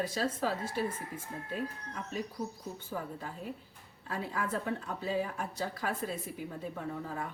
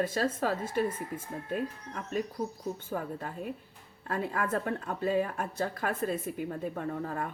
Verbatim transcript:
वर्षा स्वादिष्ट रेसिपीजमध्ये आपले खूप खूप स्वागत आहे। आणि आज आपण आपल्या या आजच्या खास रेसिपीमध्ये बनवणार आहोत